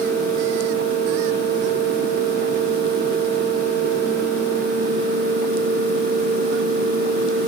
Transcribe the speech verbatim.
(no speech)